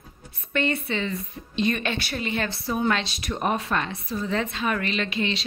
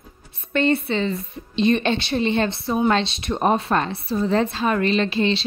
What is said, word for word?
spaces, you actually have so much to offer. So that's how relocation